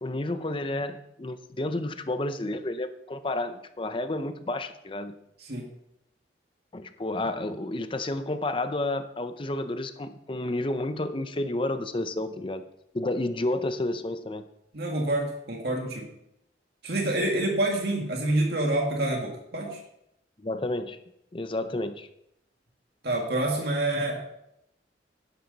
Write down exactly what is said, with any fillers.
O nível, quando ele é no- dentro do futebol brasileiro, ele é comparado. Tipo, a régua é muito baixa, tá ligado? Sim. Tipo, a- o- ele tá sendo comparado a, a outros jogadores com, com um nível muito inferior ao da seleção, tá ligado? E, da- e de outras seleções também. Não, eu concordo, concordo contigo. Tipo assim, então, ele, ele pode vir a ser vendido pra Europa e calar na boca? Pode. Exatamente. Exatamente. Tá, o próximo é.